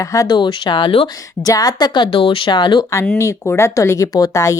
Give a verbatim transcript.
గ్రహ దోషాలు, జాతక దోషాలు అన్నీ కూడా తొలగిపోతాయి.